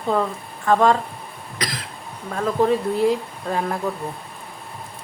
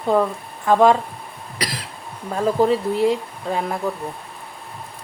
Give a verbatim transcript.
আবার ভালো করে ধুয়ে রান্না করব।